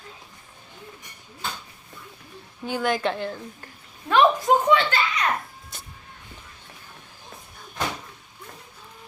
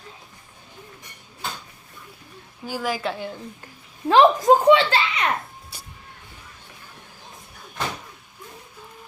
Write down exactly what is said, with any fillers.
Như Lê cậy. No, record that.